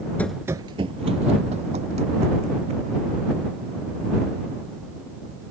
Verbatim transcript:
(no speech)